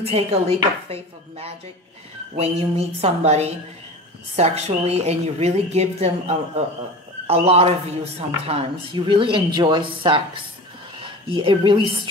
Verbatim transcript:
Take a leap of faith of magic when you meet somebody sexually and you really give them a, a, a lot of you sometimes. You really enjoy sex. It really